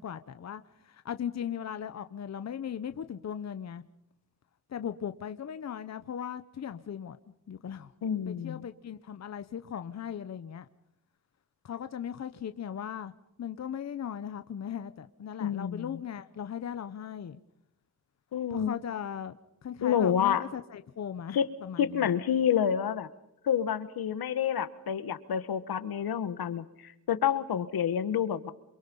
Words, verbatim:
กว่าแต่ว่าเอาจริงๆเวลาเราออกเงินเราไม่มีไม่พูดถึงตัวเงินไงแต่บวกๆไปก็ไม่น้อยนะเพราะว่าทุกอย่างฟรีหมดอยู่กับเราไปเที่ยวไปกินทำอะไรซื้อของให้อะไรอย่างเงี้ยเขาก็จะไม่ค่อยคิดไงว่ามันก็ไม่ได้น้อยนะคะคุณแม่แต่นั่นแหละเราเป็นลูกไงเราให้ได้เราให้เพราะเขาจะคล้ายๆแบบว่าก็จะใส่โคมาคิดคิดเหมือนพี่เลยว่าแบบคือบางทีไม่ได้แบบไปอยากไปโฟกัสในเรื่องของการแบบจะต้องส่งเสียเลี้ยงดูแบบ